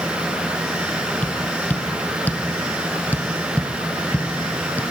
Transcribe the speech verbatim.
(no speech)